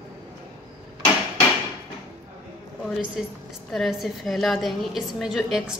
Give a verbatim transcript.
और इसे इस तरह से फैला देंगे। इसमें जो एक्स्ट्रा